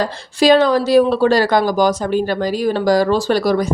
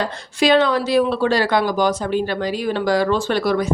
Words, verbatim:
Fiona வந்து இவங்க கூட இருக்காங்க பாஸ் அப்படின்ற மாதிரி நம்ம ரோஸ்வெலுக்கு ஒரு மெசேஜ்